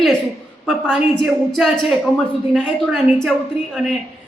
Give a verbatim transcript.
લેશું, પણ પાણી જે ઊંચા છે કમર સુધીના એ થોડા નીચે ઉતરી અને